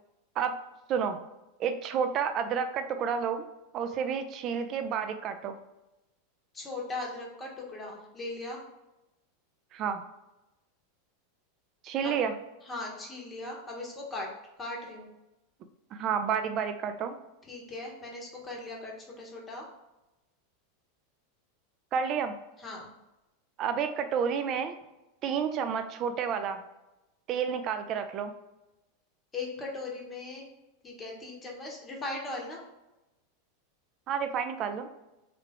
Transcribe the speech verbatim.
अब सुनो, एक छोटा अदरक का टुकड़ा लो और उसे भी छील के बारीक काटो। छोटा अदरक का टुकड़ा ले लिया। हाँ, छील अब लिया। हाँ छील लिया, अब इसको काट काट रही हूँ। हाँ, बारीक बारीक काटो। ठीक है, मैंने इसको कर लिया कट छोटा छोटा। कर लिया। हाँ। अब एक कटोरी में तीन चम्मच छोटे वाला तेल निकाल के रख लो। एक कटोरी में ठीक है, तीन चम्मच रिफाइंड ऑयल ना? हाँ, रिफाइंड निकाल लो।